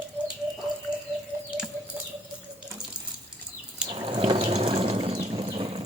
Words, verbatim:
(no speech)